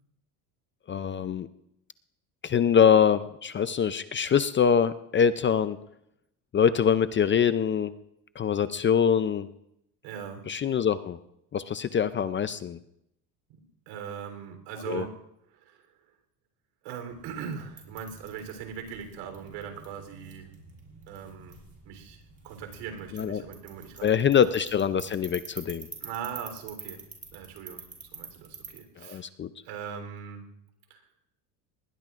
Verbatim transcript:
Ähm, Kinder, ich weiß nicht, Geschwister, Eltern, Leute wollen mit dir reden, Konversation, Ja. verschiedene Sachen. Was passiert dir einfach am meisten? Ähm, also Okay. ähm, du meinst, also, wenn ich das Handy weggelegt habe und wer dann quasi, ähm, mich kontaktieren möchte, Nein, wenn ich aber in dem Moment nicht wer rangehe? hindert dich daran, das Handy wegzulegen? Ah, ach so, okay. Äh, Entschuldigung, so meinst du das, okay. Ja, alles gut. Ähm